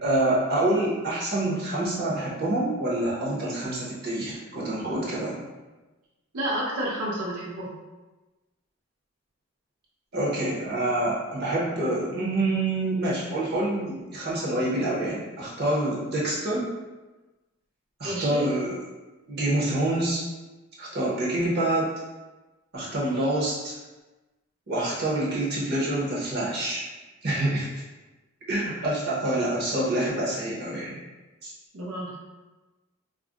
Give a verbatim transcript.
آآ أقول أحسن خمسة باحبهم والّا أفضل خمسة في التاريخ quote unquote كده؟ لأ، أكتر خمسة بتحبهم. أوكي، أنا باحب اهم، ماشي هاقول هاقول الخمسة القريبين أوي يعني، هاختار Dexter هاختار ماشي. Game of Thrones هاختار Breaking Bad هاختار Lost وهاختار الguilty pleasure The Flash. ما أعرفش تعرفها والّا لأ، بس هو في الآخر بقى سيء أوي يعني. برافو.